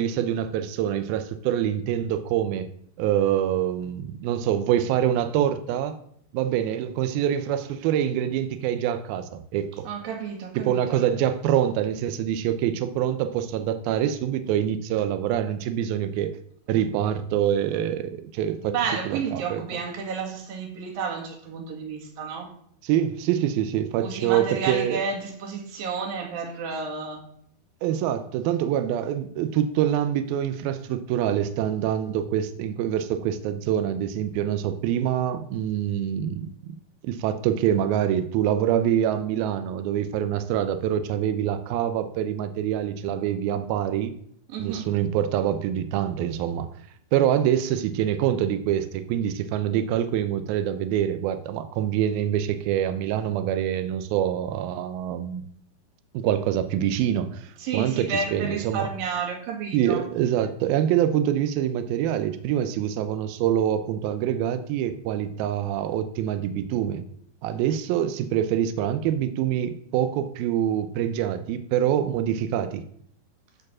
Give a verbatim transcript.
vista di una persona, infrastrutturale intendo come, uh, non so, vuoi fare una torta? Va bene, considero infrastrutture e ingredienti che hai già a casa, ecco. Ho capito, ho tipo capito. Una cosa già pronta, nel senso dici ok, c'ho pronta, posso adattare subito e inizio a lavorare, non c'è bisogno che riparto e cioè, faccio Bene, quindi ti occupi ecco. anche della sostenibilità da un certo punto di vista, no? Sì, sì, sì, sì, sì. Faccio Usi i materiali perché... che hai a disposizione per... Esatto, tanto guarda, tutto l'ambito infrastrutturale sta andando quest- in- verso questa zona, ad esempio, non so, prima mh, il fatto che magari tu lavoravi a Milano, dovevi fare una strada, però c'avevi la cava per i materiali, ce l'avevi a Bari, Mhm. nessuno importava più di tanto, insomma. Però adesso si tiene conto di queste, quindi si fanno dei calcoli in modo tale da vedere, guarda, ma conviene invece che a Milano magari, non so, a qualcosa più vicino, Sì, quanto sì, ci per, per spendi, insomma. risparmiare, ho Sì, capito. esatto, e anche dal punto di vista dei materiali, prima si usavano solo appunto aggregati e qualità ottima di bitume, adesso si preferiscono anche bitumi poco più pregiati, però modificati.